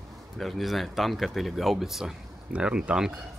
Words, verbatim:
Даже не знаю, танк это или гаубица. Наверное, танк.